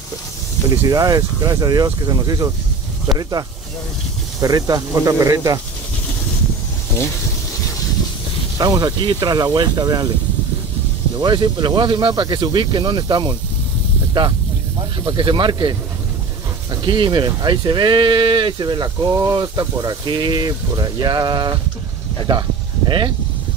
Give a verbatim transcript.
Felicidades, gracias a Dios que se nos hizo. Perrita, perrita, otra perrita. ¿Eh? Estamos aquí tras la vuelta, véanle. Les voy a decir, les voy a filmar para que se ubiquen dónde estamos. Ahí está, para que se marque. Aquí, miren, ahí se ve, ahí se ve la costa, por aquí, por allá. Ahí está, ¿eh?